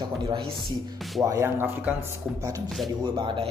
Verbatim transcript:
itakuwa ni rahisi kwa Young Africans kumpata mchezaji huyo baada